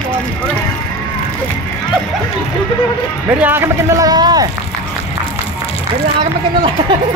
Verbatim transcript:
मेरी आंख में कितना लगा है? मेरी आंख में कितना लगा है?